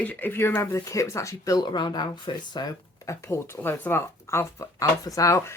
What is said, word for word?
if, if you remember, the kit was actually built around alphas, so I pulled loads of alpha, alphas out.